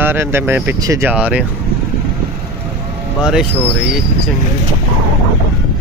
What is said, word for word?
आ रहे हैं, मैं पीछे जा रहे हैं, बारिश हो रही है चंगी।